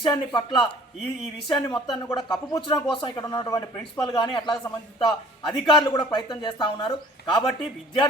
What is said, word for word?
విషయాన్ని పట్ల ఈ ఈ విషయాన్ని మొత్తాన్ని కూడా కప్పుపుచ్చడం కోసం ఇక్కడ ఉన్నటువంటి ప్రిన్సిపల్ కానీ అట్లాగే సంబంధిత అధికారులు కూడా ప్రయత్నం చేస్తూ ఉన్నారు. కాబట్టి విద్యార్థి